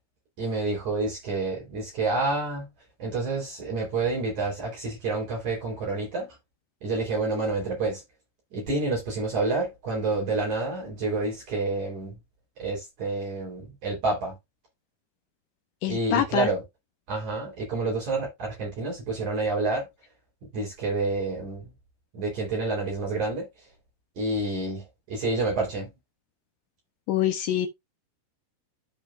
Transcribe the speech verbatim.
Y me dijo, dizque, dizque, ah, entonces me puede invitar a que si quiera un café con coronita. Y yo le dije, bueno, mano, entre pues. Y tin, y nos pusimos a hablar cuando de la nada llegó, dizque, este, el Papa. El Y, y Papa. claro, ajá, y como los dos son ar- argentinos, se pusieron ahí a hablar, dizque de, de quién tiene la nariz más grande. Y, y sí, yo me parché. Uy, sí.